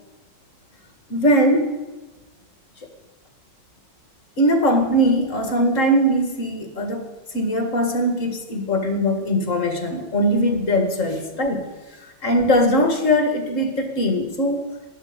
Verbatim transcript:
Well, in a company, uh, sometimes we see uh, the senior person keeps important work information only with themselves, right? And does not share it with the team. So